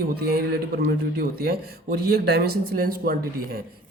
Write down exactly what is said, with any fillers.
होती है, relative permittivity होती है, और ये एक डायमेंशनलेस क्वांटिटी है।